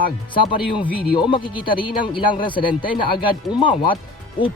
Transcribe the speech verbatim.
Sa parehong video, makikita rin ang ilang residente na agad umawat